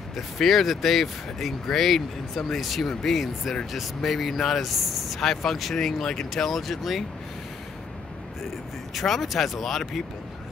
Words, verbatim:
the fear that they've ingrained in some of these human beings that are just maybe not as high functioning, like intelligently, they, they traumatize a lot of people.